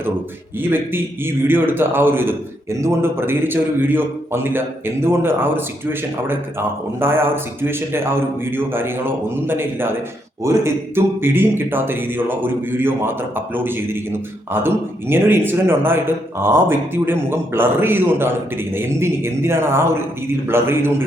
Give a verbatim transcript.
ുള്ളൂ. ഈ വ്യക്തി ഈ വീഡിയോ എടുത്ത ആ ഒരു ഇത് എന്തുകൊണ്ട് പ്രതികരിച്ച ഒരു വീഡിയോ വന്നില്ല, എന്തുകൊണ്ട് ആ ഒരു സിറ്റുവേഷൻ അവിടെ ഉണ്ടായ ആ ഒരു സിറ്റുവേഷൻ്റെ ആ ഒരു വീഡിയോ കാര്യങ്ങളോ ഒന്നും തന്നെ ഇല്ലാതെ ഒരു എത്തും പിടിയും കിട്ടാത്ത രീതിയിലുള്ള ഒരു വീഡിയോ മാത്രം അപ്ലോഡ് ചെയ്തിരിക്കുന്നു. അതും ഇങ്ങനൊരു ഇൻസിഡൻറ്റ് ഉണ്ടായിട്ട് ആ വ്യക്തിയുടെ മുഖം ബ്ലർ ചെയ്തുകൊണ്ടാണ് ഇട്ടിരിക്കുന്നത്. എന്തിന് എന്തിനാണ് ആ ഒരു രീതിയിൽ ബ്ലർ ചെയ്തുകൊണ്ട്